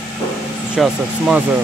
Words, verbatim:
Сейчас их смазываем